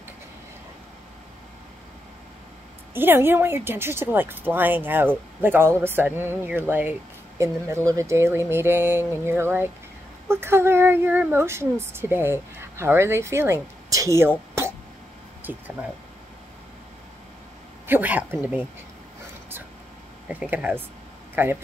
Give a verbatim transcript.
you know, you don't want your dentures to go like flying out. Like all of a sudden you're like in the middle of a daily meeting and you're like, what color are your emotions today? How are they feeling? Teal. Teeth come out. It would happen to me. So, I think it has, kind of.